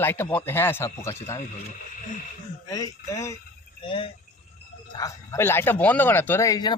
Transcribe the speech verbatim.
লাইটটা বন্ধ, হ্যাঁ সাপ পোকাচ্ছে আমি ধরবো। এই এই ওই লাইটটা বন্ধ কর না তোরা, এই জন্য